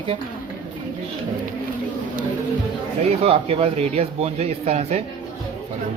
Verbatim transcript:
ठीक है सही है। तो आपके पास रेडियस बोन जो इस तरह से